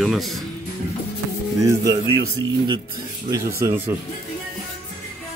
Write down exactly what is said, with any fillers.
Jonas, this is the idea of seeing that pressure sensor.